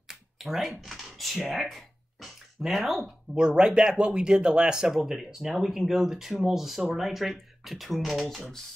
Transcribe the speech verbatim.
All right, check. Now we're right back what we did the last several videos. Now we can go the two moles of silver nitrate to two moles of